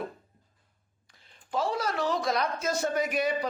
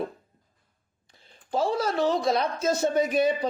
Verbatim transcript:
ಪೌಲನು ಗಲಾತ್ಯ ಸಭೆಗೆ